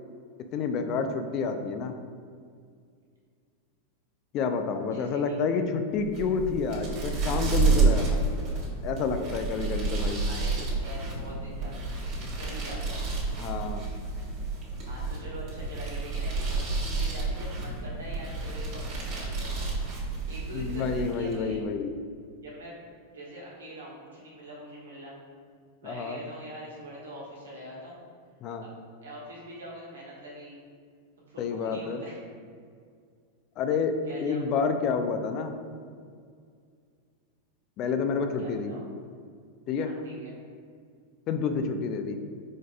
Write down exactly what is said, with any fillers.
इतनी बेकार छुट्टी आती है ना, क्या बताऊँ। बस ऐसा लगता है कि छुट्टी क्यों थी आज, बस काम करने चला जाता, ऐसा लगता है कभी कभी तो भाई। हाँ वही वही वही वही। जब मैं जैसे अकेला हूँ, कुछ नहीं मिल रहा, कुछ नहीं मिल रहा, मैं कहता हाँ हूँ यार इससे बड़ा तो ऑफिस चले जाता हूँ। हाँ अब ऑफिस भी जाओगे तो मेहनत लगेगी, तो फिर सही वो नहीं बात है। होता है। अरे क्या एक जाऊँ। बार क्या हुआ था ना, पहले तो मेरे को क्या छुट्टी दी, बताओ। ठीक है, हाँ ठीक है। फिर दूसरी छुट्टी दे दी।